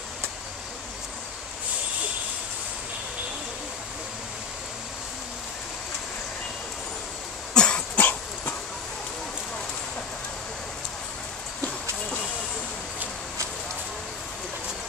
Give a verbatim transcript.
(no speech)